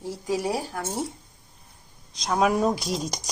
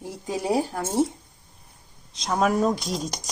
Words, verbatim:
এই তেলে আমি সামান্য ঘি দিচ্ছি।